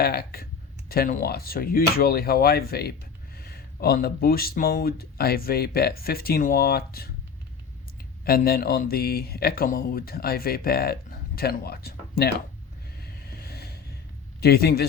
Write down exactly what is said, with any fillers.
back ten watts. So usually how I vape, on the boost mode, I vape at fifteen watt, and then on the echo mode, I vape at ten watts. Now, do you think this